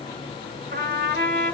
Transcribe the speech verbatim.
(no speech)